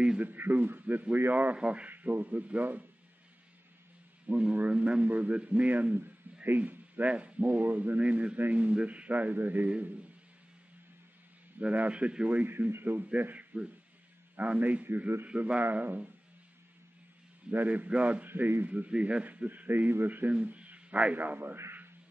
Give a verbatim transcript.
the truth that we are hostile to God, when we remember that men hate that more than anything this side of His, that our situation's so desperate, our natures are so vile, that if God saves us, He has to save us in spite of us.